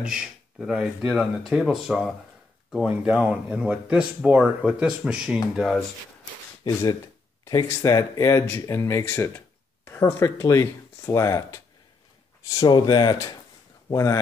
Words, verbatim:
edge that I did on the table saw going down. And what this board, what this machine does is it takes that edge and makes it perfectly flat so that when I